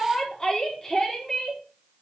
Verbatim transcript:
Are you kidding me?